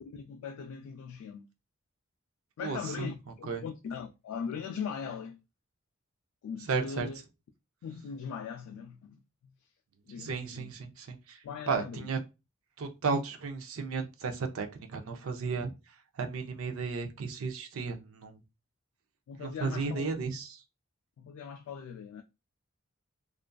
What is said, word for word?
dormi completamente inconsciente. Como é que a Andorinha? Ok. Não, a Andorinha desmaia ali. Como certo, se, certo. Como se desmaiasse mesmo. Sim, sim, sim, sim. Pá, tinha total desconhecimento dessa técnica. Não fazia a mínima ideia que isso existia. Não, não fazia, não fazia ideia disso. Não fazia mais pálida ideia, né?